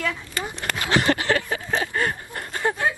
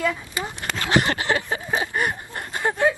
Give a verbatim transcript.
Yeah.